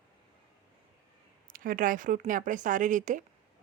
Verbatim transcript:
હવે ડ્રાયફ્રૂટને આપણે સારી રીતે